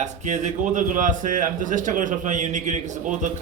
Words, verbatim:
আজকে যে কবুতরগুলো আছে আমি তো চেষ্টা করি সবসময় ইউনিক ইউনিক কিছু কবুতর